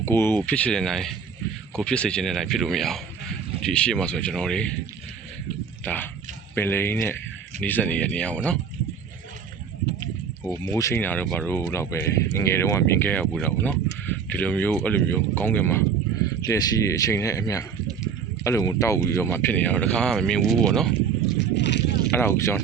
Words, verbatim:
ကိုဖြစ်ချင်တဲ့နိုင်ကိုဖြစ်စေချင်တဲ့နိုင်ဖြစ်လို့မရအောင်ဒီရှေ့မှာဆိုရင်ကျွန်တော်တွေဒါပင်လိန်နဲ့နီးစပ်နေတဲ့နေရာပေါ့နော်ဟိုမိုးချင်းတာတော့ဘာလို့တော့ပဲငယ်တုန်းကမြင်ခဲ့ရဘူးတော့နော်ဒီလိုမျိုးအဲ့လိုမျိုးကောင်းကင်မှာလျှက်စီးအချိန်နဲ့အမျှအဲ့လိုမျိုးတောက်ပြီးတော့မှဖြစ်နေတာတော့တခါမှမမြင်ဘူးပေါ့နော်အဲ့ဒါကိုကျွန်တော်